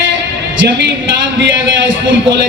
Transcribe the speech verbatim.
जमीन दान दिया गया स्कूल कॉलेज